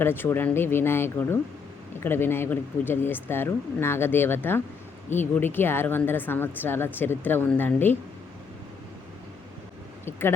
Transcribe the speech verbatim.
ఇక్కడ చూడండి వినాయకుడు, ఇక్కడ వినాయకుడికి పూజలు చేస్తారు. నాగదేవత. ఈ గుడికి ఆరు వందల సంవత్సరాల చరిత్ర ఉందండి. ఇక్కడ